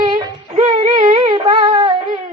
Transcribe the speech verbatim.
घर बार